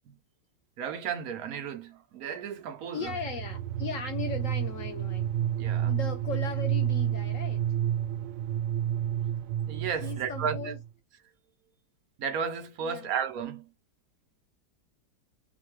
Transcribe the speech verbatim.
Ravichandar, Anirudh. That is composer. Yeah, yeah, yeah. Yeah, Anirudh, I know, I know, I know. Yeah. The Kolavari D guy, right? Yes, He's that was his composed. that was his first Yeah. album.